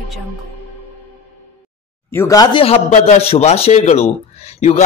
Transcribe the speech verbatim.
ಯುಗಾದಿ ಹಬ್ಬದ ಶುಭಾಶಯಗಳು. ಯುಗ